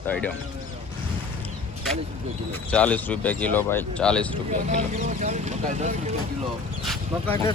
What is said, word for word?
Item ચાલીસ રૂપિયા kilo ભાઈ, ચાલીસ રૂપિયા કિલો.